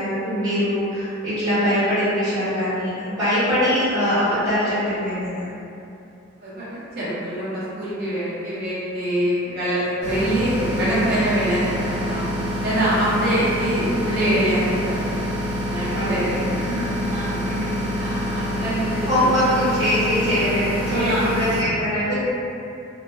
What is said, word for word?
మీరు ఇట్లా భయపడిన విషయాలు గానీ, భయపడి ఆహ్, అబద్ధాలు చెప్పిందేమైనా? భయపడ్డాను. చిన్నపిల్లలున్నప్పుడు స్కూలుకి వె వెళ్లి వెళ్ళలే వెళ్ళి వెళ్ళకపోయినా వెళ్ళేసొచ్చాను. లేదా హాఫ్ డే ఎళ్లి ఫుల్ డే వెళ్ళాను. ఆ! ఆ! అట్లా హోమ్ వర్క్ చేసి చేయలేదు. ఆ! చేయకుండా చేశారంటే